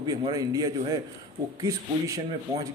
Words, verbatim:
भी हमारा इंडिया जो है वो किस पोजीशन में पहुंच